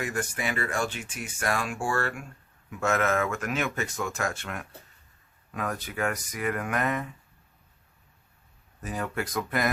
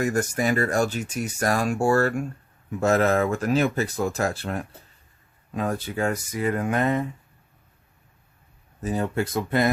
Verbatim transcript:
The standard L G T soundboard, but uh, with a NeoPixel attachment. And I'll let you guys see it in there. The NeoPixel pin.